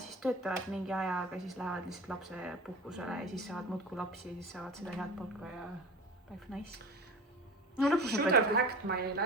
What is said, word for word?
siis töötavad mingi ajaga, siis lähevad lihtsalt lapsepuhkusele ja siis saavad muudkui lapsi ja siis saavad seda head palka ja life nice. No lõpuks Sugar Hacked ma ei